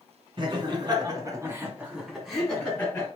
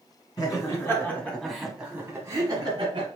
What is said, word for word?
(no speech)